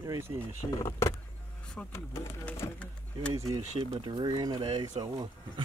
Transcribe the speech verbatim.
You ain't seeing shit. Fuck you, bitch ass nigga. You ain't seeing shit but the rear end of the X oh one.